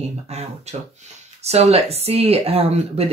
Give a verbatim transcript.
came out. So let's see um, with